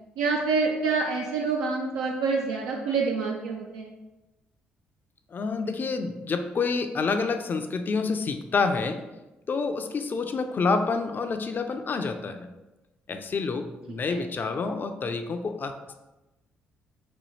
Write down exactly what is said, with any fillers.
या फिर क्या ऐसे लोग आम तौर पर ज़्यादा खुले दिमाग के होते हैं? अ, देखिए जब कोई अलग-अलग संस्कृतियों से सीखता है, तो उसकी सोच में खुलापन और लचीलापन आ जाता है। ऐसे लोग ठीक नए है। विचारों और तरीकों को